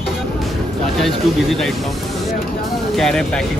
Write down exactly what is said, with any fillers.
Chacha is too busy right now. Carry packing.